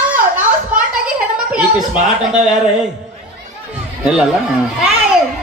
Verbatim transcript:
ನಾವು ಸ್ಮಾರ್ಟ್ ಆಗಿ ಹೆಣ್ಮಕ್ಳು ಈಗ ಸ್ಮಾರ್ಟ್ ಅಂತ ಯಾರೇ ಇಲ್ಲಲ್ಲ